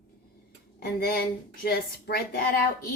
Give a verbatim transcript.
And then just spread that out